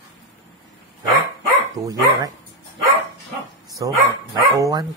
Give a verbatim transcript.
Đấy, tui với đấy. Số mẹ ô anh